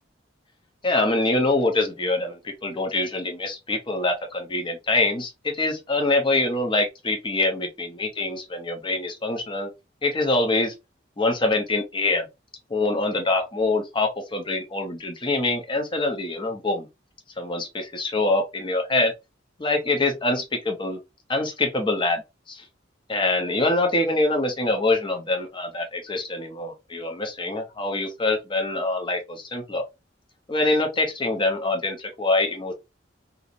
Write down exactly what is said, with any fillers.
Yeah, I mean, you know what is weird? I mean, people don't usually miss people at a convenient times. It is uh, never, you know, like three p m between meetings when your brain is functional. It is always one seventeen a m. Phone on the dark mode, half of your brain already dreaming, and suddenly, you know, boom, someone's faces show up in your head like it is unspeakable, unskippable ad. And you are not even, you know, missing a version of them uh, that exists anymore. You are missing how you felt when uh, life was simpler when you know texting them uh, didn't require emotion